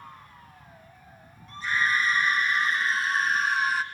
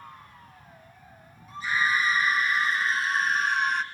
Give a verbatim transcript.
(no speech)